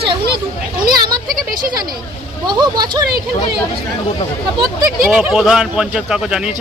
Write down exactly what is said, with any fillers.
উনি উনি আমার থেকে বেশি জানে, বহু বছর এইখানে প্রত্যেক দিন প্রধান পঞ্চায়েত কাকে জানিয়েছে?